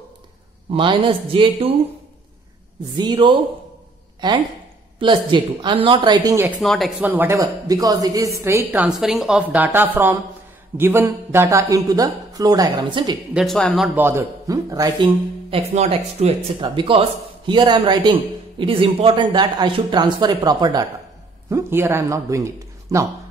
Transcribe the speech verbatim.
minus J two, zero and plus J two. I am not writing x zero, x one, whatever, because it is straight transferring of data from given data into the flow diagram, isn't it? That's why I am not bothered hmm, writing x zero, x two, et cetera. Because here I am writing, it is important that I should transfer a proper data. Hmm? Here I am not doing it. Now,